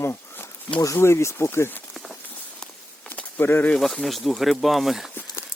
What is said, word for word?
можливість поки в переривах між грибами